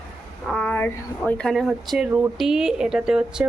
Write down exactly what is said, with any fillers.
আর ওইখানে হচ্ছে রুটি, এটাতে হচ্ছে